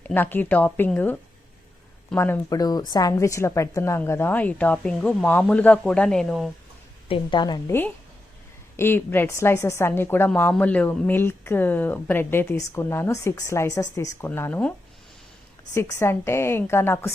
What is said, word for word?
నాకు ఈ టాపింగ్ మనం ఇప్పుడు శాండ్విచ్లో పెడుతున్నాం కదా, ఈ టాపింగ్ మామూలుగా కూడా నేను తింటానండి. ఈ బ్రెడ్ స్లైసెస్ అన్నీ కూడా మామూలు మిల్క్ బ్రెడ్డే తీసుకున్నాను. సిక్స్ స్లైసెస్ తీసుకున్నాను. సిక్స్ అంటే ఇంకా నాకు